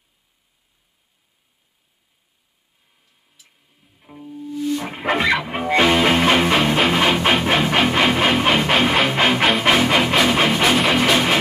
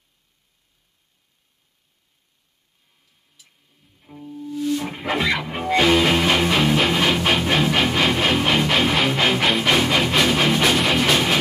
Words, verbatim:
(no speech)